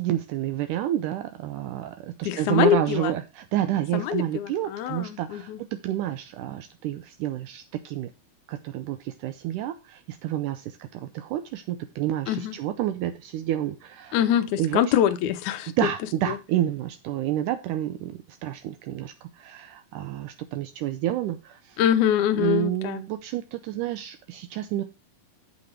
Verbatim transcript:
единственный вариант, да, а, то, Ты их что я сама лепила? замораживаю. Да, да, я их Сама сама лепила? лепила, потому А, что, мгм. ну, ты понимаешь, а, что ты их сделаешь такими, которые будут есть твоя семья, из того мяса, из которого ты хочешь. Ну, ты понимаешь, из Мгм. чего там у тебя это все сделано. Мгм. То есть И, в общем, контроль есть, что да, это да, что. именно, что иногда прям страшненько немножко, а, что там из чего сделано. Мгм, мгм. М, Так. В общем-то, ты знаешь, сейчас мне